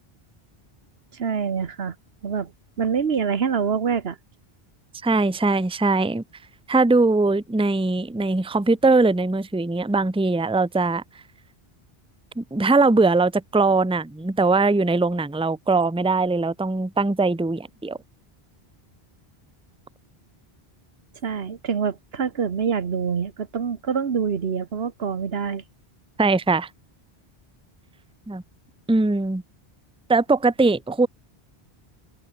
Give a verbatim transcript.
ใช่เลยค่ะแล้วแบบมันไม่มีอะไรให้เราวอกแวกอ่ะใช่ใช่ใช่ถ้าดูในในคอมพิวเตอร์หรือในมือถืออย่างเนี้ยบางทีอะเราจะถ้าเราเบื่อเราจะกรอหนังแต่ว่าอยู่ในโรงหนังเรากรอไม่ได้เลยเราต้องตั้งใจดูอย่างเดียวใช่ถึงแบบถ้าเกิดไม่อยากดูเงี้ยก็ต้องก็ต้องดูอยู่ดีอะเพราะว่ากอไม่ได้ใช่ค่ะครับอืมแต่ปกติคุณ